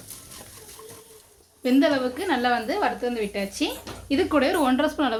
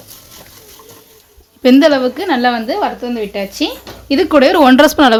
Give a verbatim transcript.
வெந்த அளவுக்கு நல்லா வந்து வறுத்து வந்து விட்டாச்சு. இது கூட ஒரு ஒன்றரை ஸ்பூன் அளவு